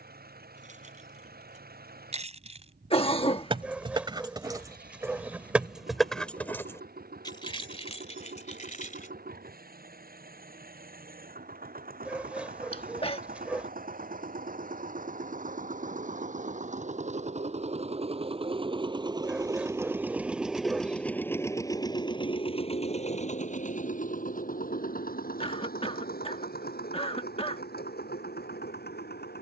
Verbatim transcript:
(no speech)